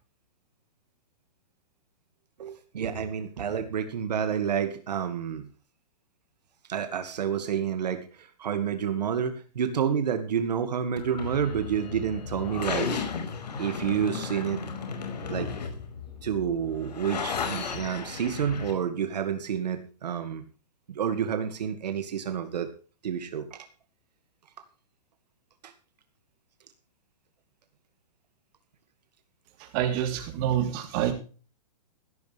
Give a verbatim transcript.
Yeah, I mean, I like Breaking Bad. I like um a- as I was saying, like How I Met Your Mother. You told me that you know How I Met Your Mother, but you didn't tell me like if you seen it like to which um, season, or you haven't seen it, um, or you haven't seen any season of the T V show. I just know I